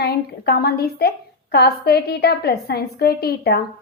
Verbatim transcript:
sign common తీస్తే cos square theta plus sine square theta